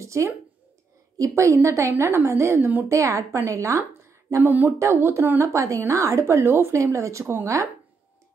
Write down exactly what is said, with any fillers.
இப்போ இந்த டைமில் நம்ம வந்து இந்த முட்டையை ஆட் பண்ணிடலாம். நம்ம முட்டை ஊற்றினோன்னா பார்த்தீங்கன்னா அடுப்பை லோ ஃப்ளேமில் வச்சுக்கோங்க.